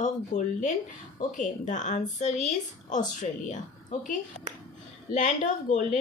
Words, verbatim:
of golden? Okay, the answer is Australia. Okay, land of golden